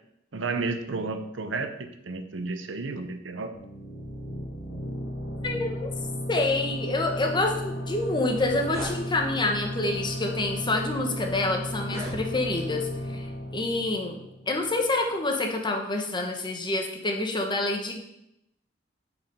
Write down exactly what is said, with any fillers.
Vai mesmo pro, pro rap, que também tu disse aí, o hip hop? Eu não sei, eu, eu gosto de muitas. Eu vou te encaminhar minha playlist que eu tenho só de música dela, que são minhas preferidas. E eu não sei se era com você que eu tava conversando esses dias, que teve o show da Lady